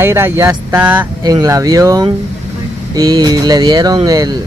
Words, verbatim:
Zaira ya está en el avión y le dieron el